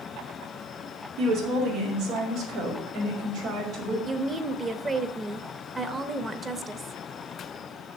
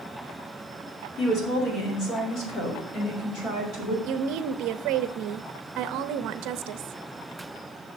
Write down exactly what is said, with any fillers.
He was holding it inside his coat, and it contrived to whip. You needn't be afraid of me. I only want justice.